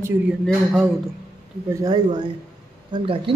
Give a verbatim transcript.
Manchurian ને એવું ખાવું હતું પછી આવ્યું આ કાંકા